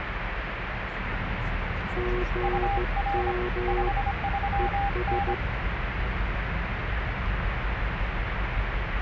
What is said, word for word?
(no speech)